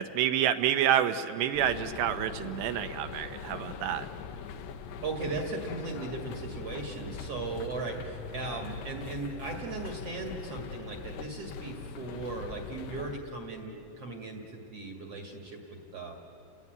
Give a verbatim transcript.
Maybe, maybe I was, maybe I just got rich and then I got married. How about that? Okay, that's a completely different situation. So, all right, um, and and I can understand something like that. This is before, like you, you already come in, coming into the relationship with uh,